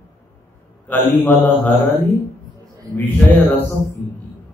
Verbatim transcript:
Kalimala harani Vishaya rasa